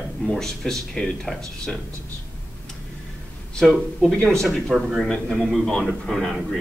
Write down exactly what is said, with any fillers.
more sophisticated types of sentences. So we'll begin with subject-verb agreement, and then we'll move on to pronoun agreement.